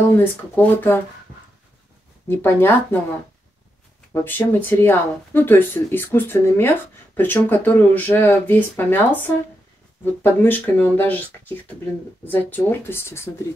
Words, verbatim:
из какого-то непонятного вообще материала. Ну, то есть искусственный мех, причем который уже весь помялся. Вот под мышками он даже с каких-то, блин, затертостей. Смотрите.